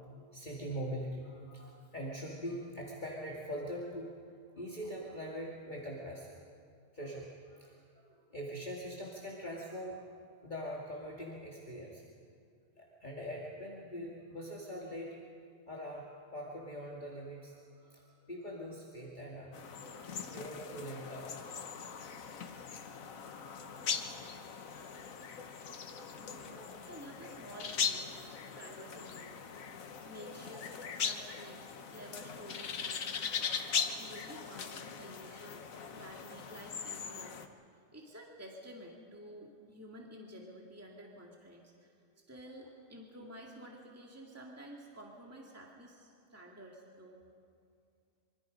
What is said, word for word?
city mobility and should be expanded further to ease the private vehicle press- pressure. Efficient systems can transform the commuting experience. And at when bu- buses are late or are parked beyond the limits, people lose faith and uh, give up to the So not small things like driver safety, making traffic level programs and using artificial intelligence like S B S. It's a testament to human ingenuity under constraints. Still, improvised modifications sometimes compromise safety standards, though.